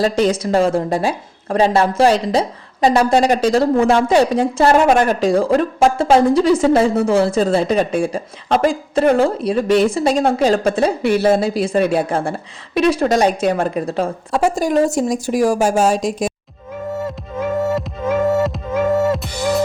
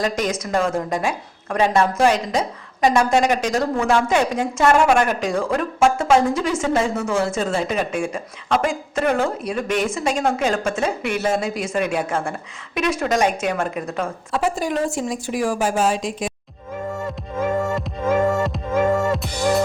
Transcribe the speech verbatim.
നല്ല ടേസ്റ്റ് ഉണ്ടാവും അതുകൊണ്ട് തന്നെ. അപ്പോൾ രണ്ടാമത്തെ ആയിട്ടുണ്ട്. രണ്ടാമത്തെ തന്നെ കട്ട് ചെയ്തത്. മൂന്നാമത്തെ ആയപ്പോൾ ഞാൻ ചറ പറ കട്ട് ചെയ്തു. ഒരു പത്ത് പതിനഞ്ച് പീസ് ഉണ്ടായിരുന്നു തോന്നുന്നു ചെറുതായിട്ട് കട്ട് ചെയ്തിട്ട്. അപ്പോൾ ഇത്രയേ ഉള്ളൂ. ഈ ഒരു ബേസ് ഉണ്ടെങ്കിൽ നമുക്ക് എളുപ്പത്തിൽ വീട്ടിൽ തന്നെ പീസ് റെഡിയാക്കാൻ തന്നെ. വീഡിയോ ഇഷ്ടപ്പെട്ടാൽ ലൈക്ക് ചെയ്യാൻ മറക്കരുത് കേട്ടോ. അപ്പോൾ അത്രയേ ഉള്ളൂ. SIM next video. Bye bye. Take care.